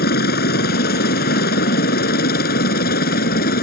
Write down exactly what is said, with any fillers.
(no speech)